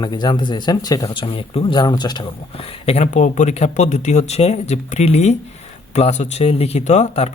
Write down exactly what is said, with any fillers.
আপনাকে জানতে চেয়েছেন সেটা হচ্ছে আমি একটু জানানোর চেষ্টা করব। এখানে পরীক্ষার পদ্ধতি হচ্ছে যে প্রিলি প্লাস হচ্ছে লিখিত, তার